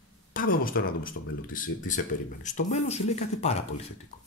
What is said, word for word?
Πάμε όμως τώρα να δούμε στο μέλλον τι σε, τι σε περιμένει. Στο μέλλον σου λέει κάτι πάρα πολύ θετικό.